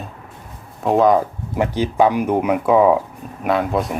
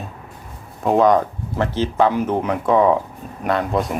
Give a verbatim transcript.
เพราะว่าเมื่อกี้ปั๊มดูมันก็นานพอสม